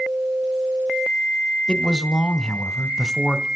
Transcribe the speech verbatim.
It was long, however, before